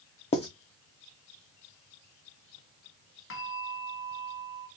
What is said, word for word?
(no speech)